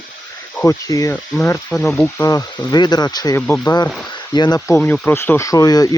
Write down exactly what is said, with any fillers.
хоч і мертва набука видра чи бобер. Я напомню просто, що